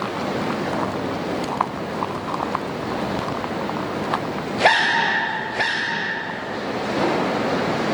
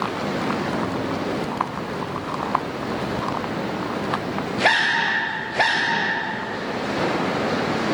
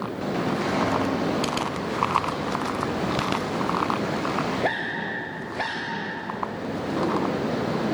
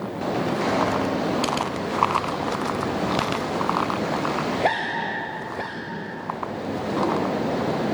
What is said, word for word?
(no speech)